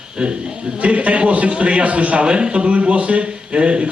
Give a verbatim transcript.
Tych, te głosy, które ja słyszałem, to były głosy,